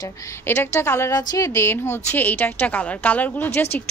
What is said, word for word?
একটা, এটা একটা কালার আছে, দেন হচ্ছে এইটা একটা কালার। কালারগুলো জাস্ট একটু